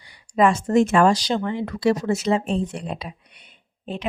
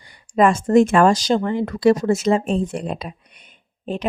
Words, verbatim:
রাস্তা দিয়ে যাওয়ার সময় ঢুকে পড়েছিলাম এই জায়গাটা। এটা